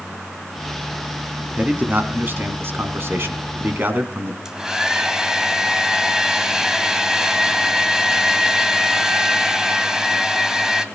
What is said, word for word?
Teddy did not understand this conversation, but he gathered from the